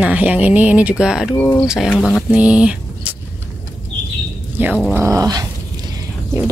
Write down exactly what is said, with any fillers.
Nah yang ini ini juga aduh sayang banget nih, ya Allah.